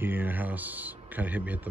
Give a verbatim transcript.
and house kind of hit me at the